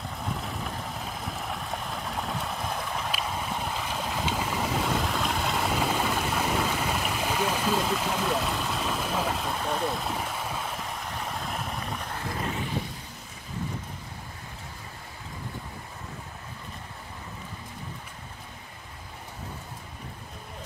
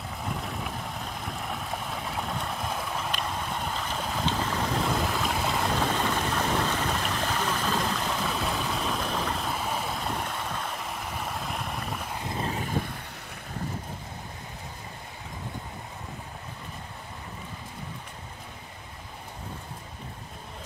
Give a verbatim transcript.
(no speech)